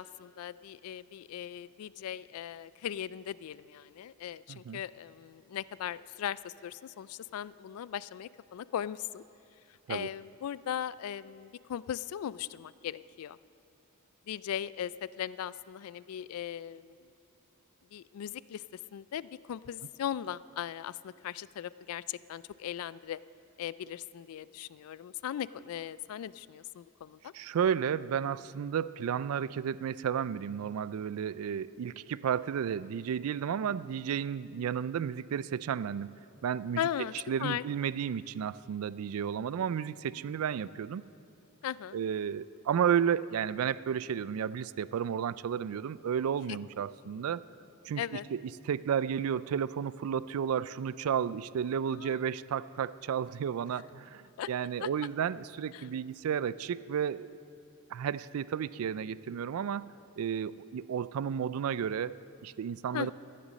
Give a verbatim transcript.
aslında di eee, bir, eee, D J, eee, kariyerinde diyelim yani. Eee, Hı çünkü, hı. emm, ne kadar sürerse sürsün sonuçta sen buna başlamayı kafana koymuşsun. Tabii. Eee, burada, emm, bir kompozisyon oluşturmak gerekiyor. D J, eee, setlerinde aslında, hani, bir, eee, bir müzik listesinde bir kompozisyonla, eee, aslında karşı tarafı gerçekten çok eğlendire eee, bilirsin diye düşünüyorum. Sen ne ko eee, sen ne düşünüyorsun bu konuda? Şöyle, ben aslında planlı hareket etmeyi seven biriyim. Normalde öyle, eee, ilk iki partide de D J değildim ama D J'in yanında müzikleri seçen bendim. Ben müzik Ha, geçişlerini süper. bilmediğim için aslında D J olamadım ama müzik seçimini ben yapıyordum. Hı hı. Eee, ama öyle, yani, ben hep böyle şey diyordum, "Ya, bir liste yaparım, oradan çalarım." diyordum. Öyle olmuyormuş aslında. Çünkü, işte, Evet. istekler geliyor, telefonu fırlatıyorlar, "Şunu çal." işte, "Level C beş tak tak çal." diyor bana. Yani, o yüzden sürekli bilgisayar açık ve her isteği tabii ki yerine getirmiyorum ama, eee, i ortamın moduna göre, işte, Hı insanların hı.